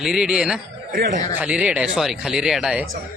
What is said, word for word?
खाली रेडी आहे ना, खाली रेड आहे, सॉरी खाली रेड आहे.